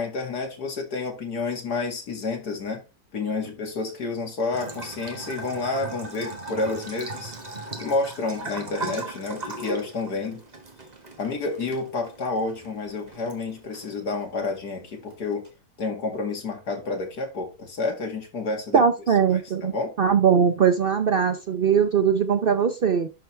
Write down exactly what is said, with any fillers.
Na internet você tem opiniões mais isentas, né? Opiniões de pessoas que usam só a consciência e vão lá, vão ver por elas mesmas e mostram na internet, né, o que, que elas estão vendo. Amiga, e o papo tá ótimo, mas eu realmente preciso dar uma paradinha aqui porque eu tenho um compromisso marcado para daqui a pouco, tá certo? A gente conversa Tá depois, mas, tá certo. bom? Tá bom, pois um abraço, viu? Tudo de bom para você.